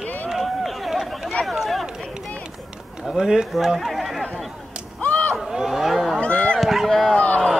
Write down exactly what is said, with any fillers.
Have a hit, bro. Oh! There, there, yeah.